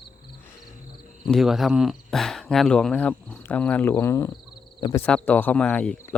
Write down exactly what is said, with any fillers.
ดีกว่าทำงานหลวงนะครับทำงานหลวงจะไปซับต่อเข้ามาอีก